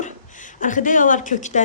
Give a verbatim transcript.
Orxideyalar kökdən